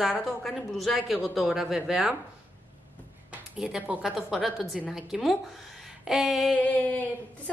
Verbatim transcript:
Άρα το έχω κάνει μπλουζάκι εγώ τώρα βέβαια, γιατί από κάτω φοράω το τζινάκι μου. Ε,